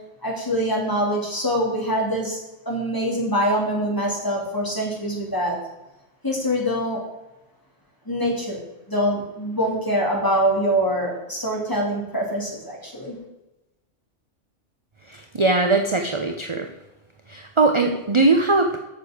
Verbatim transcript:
actually acknowledged. So we had this amazing biome and we messed up for centuries with that. History don't, nature don't won't care about your storytelling preferences actually. Yeah, that's actually true. Oh, and do you have